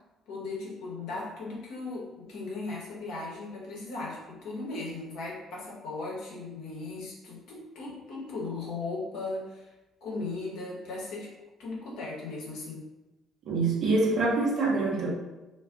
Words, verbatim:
poder, tipo, dar tudo que o, quem ganhar essa viagem vai precisar, tipo, tudo mesmo. Vai passaporte, visto, tudo, tudo, tudo, tudo. Roupa, comida, pra ser, tipo, tudo coberto mesmo, assim. Isso. E esse próprio Instagram, então.